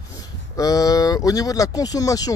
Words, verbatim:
Euh, au niveau de la consommation